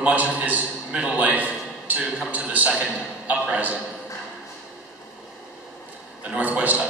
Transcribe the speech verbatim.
much of his middle life to come to the second uprising, the Northwest Uprising.